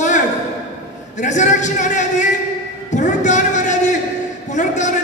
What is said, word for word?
resurrection అనేది పునరుద్ధానం అనేది పునరుద్ధానం